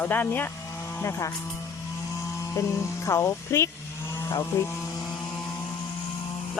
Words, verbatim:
ด้านเนี้ยนะคะเป็นเขาพริกเขาพริก